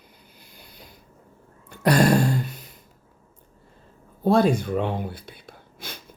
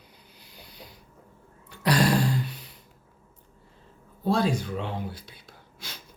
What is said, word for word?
Uh, what is wrong with people?